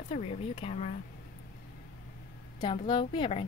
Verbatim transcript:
of the rear view camera. Down below, we have our